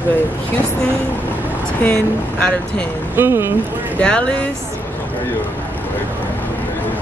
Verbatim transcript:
But Houston, ten out of ten. Mm-hmm. Dallas,